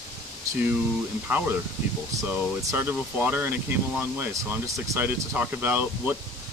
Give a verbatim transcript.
to empower people. So it started with water and it came a long way. So I'm just excited to talk about what